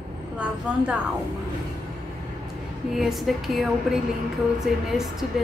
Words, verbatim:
lavando a alma. E esse daqui é o brilhinho que eu usei nesse